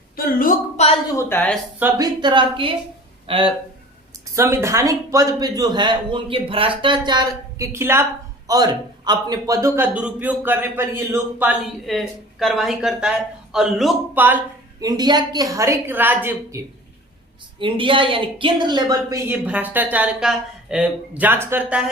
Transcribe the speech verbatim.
तो लोकपाल जो होता है सभी तरह के संवैधानिक पद पे जो है वो उनके भ्रष्टाचार के खिलाफ और अपने पदों का दुरुपयोग करने पर ये लोकपाल कार्रवाई करता है। और लोकपाल इंडिया के हर एक राज्य के इंडिया यानी केंद्र लेवल पे ये भ्रष्टाचार का जांच करता है।